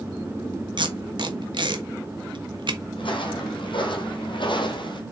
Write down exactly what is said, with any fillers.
(no speech)